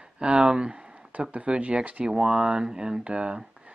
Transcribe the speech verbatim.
Um, took the Fuji X T one and uh,